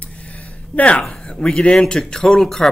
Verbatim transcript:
Now, we get into total carbon.